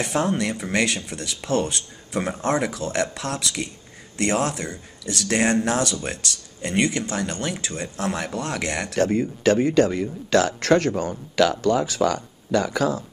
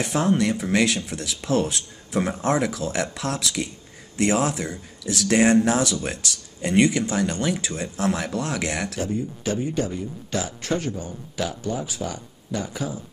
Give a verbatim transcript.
I found the information for this post from an article at Popski. The author is Dan Nosowitz, and you can find a link to it on my blog at w w w dot treasurebone dot blogspot dot com.